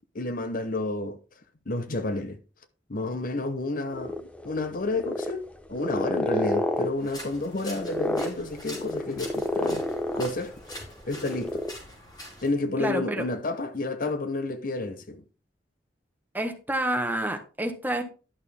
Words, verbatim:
y le mandas los, los chapaleles. Más o menos una, una hora de cocción, o una hora en realidad, pero una con dos horas dependiendo si quieres cosas que le gusta cocer, está listo. Tienes que ponerle Claro, pero una tapa y a la tapa ponerle piedra encima. esta, esta